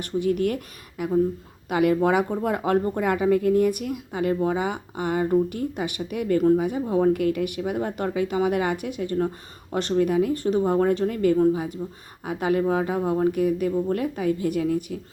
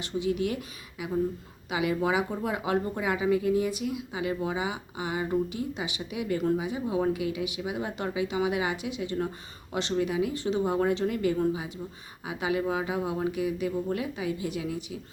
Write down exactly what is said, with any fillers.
সুজি দিয়ে এখন তালের বড়া করব। আর অল্প করে আটা মেখে নিয়েছি, তালের বড়া আর রুটি, তার সাথে বেগুন ভাজা। ভগবানকে এইটাই সেবা দেবো। আর তরকারি তো আমাদের আছে, সেই জন্য অসুবিধা নেই, শুধু ভগবানের জন্যই বেগুন ভাজবো। আর তালের বড়াটাও ভগবানকে দেবো বলে তাই ভেজে নিয়েছি।